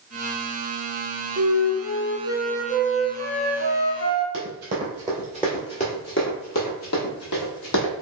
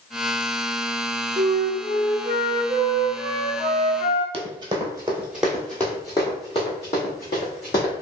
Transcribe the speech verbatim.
(no speech)